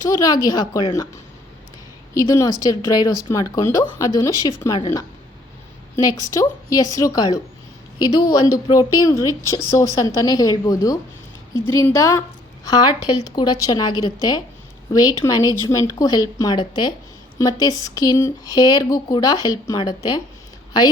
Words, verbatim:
ರಾಗಿ ಹಾಕ್ಕೊಳ್ಳೋಣ. ಇದನ್ನು ಅಷ್ಟೇ ಡ್ರೈ ರೋಸ್ಟ್ ಮಾಡಿಕೊಂಡು ಅದನ್ನು ಶಿಫ್ಟ್ ಮಾಡೋಣ. ನೆಕ್ಸ್ಟು ಹೆಸರು ಕಾಳು. ಇದು ಒಂದು ಪ್ರೋಟೀನ್ ರಿಚ್ ಸೋರ್ಸ್ ಅಂತಲೇ ಹೇಳ್ಬೋದು. ಇದರಿಂದ ಹಾರ್ಟ್ ಹೆಲ್ತ್ ಕೂಡ ಚೆನ್ನಾಗಿರುತ್ತೆ, ವೆಯ್ಟ್ ಮ್ಯಾನೇಜ್ಮೆಂಟ್ಗೂ ಹೆಲ್ಪ್ ಮಾಡುತ್ತೆ, ಮತ್ತು ಸ್ಕಿನ್ ಹೇರ್ಗೂ ಕೂಡ ಹೆಲ್ಪ್ ಮಾಡುತ್ತೆ.